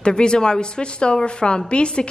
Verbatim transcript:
The reason why we switched over from Beast to